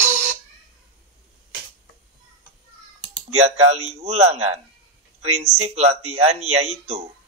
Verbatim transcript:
Tiga kali ulangan. Prinsip latihan yaitu